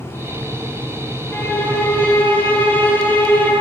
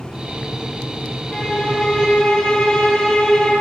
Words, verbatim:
(no speech)